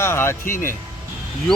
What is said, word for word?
હાથીને